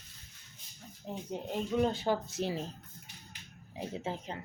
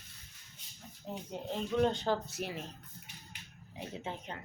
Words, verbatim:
এই যে এইগুলো সব চিনি, এই যে দেখেন